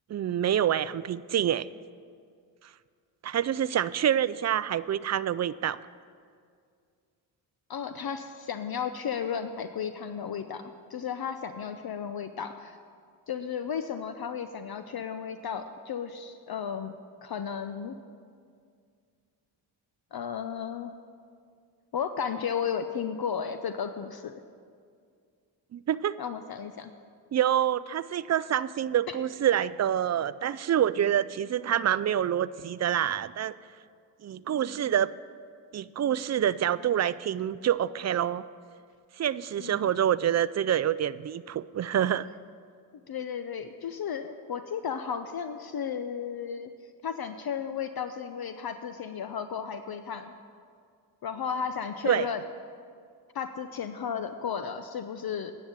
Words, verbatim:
嗯，没有哎，很平静哎。他就是想确认一下海龟汤的味道。哦，他想要确认海龟汤的味道，就是他想要确认味道，就是为什么他会想要确认味道，就是呃，可能呃，我感觉我有听过诶这个故事，让我想一想。有，它是一个伤心的故事来的，但是我觉得其实它蛮没有逻辑的啦。但以故事的以故事的角度来听就 OK 咯。现实生活中，我觉得这个有点离谱。对对对，就是我记得好像是他想确认味道，是因为他之前有喝过海龟汤，然后他想确对，认他之前喝的过的是不是